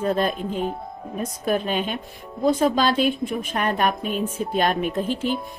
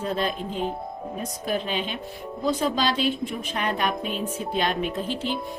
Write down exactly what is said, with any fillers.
ज़्यादा इन्हें मिस कर रहे हैं, वो सब बातें जो शायद आपने इनसे प्यार में कही थी